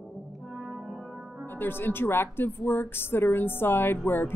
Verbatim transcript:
There's interactive works that are inside where